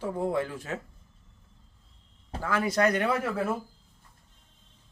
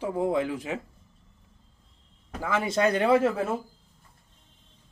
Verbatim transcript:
તો બહુ વાયલું છે. આની સાઈઝ રહેવા જો બેનું.